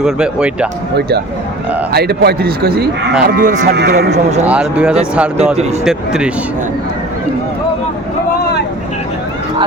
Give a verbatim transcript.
করবে ওইটা ওইটা আর এটা পঁয়ত্রিশ কেজি আর দুই হাজার ষাট দিতে পারবেন সমস্যা আর দুই হাজার ষাট দেওয়া তেত্রিশ। হ্যাঁ